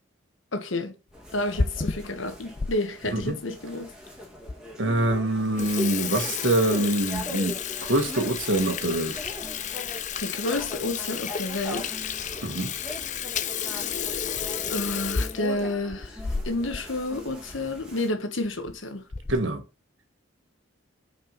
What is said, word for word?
Okay, da habe ich jetzt zu viel geraten. Nee, hätte ich jetzt nicht gewusst. Ähm, was ist der die größte Ozean auf der Welt? Der größte Ozean auf der Welt? Mhm. Uh, der Indische Ozean? Nee, der Pazifische Ozean. Genau.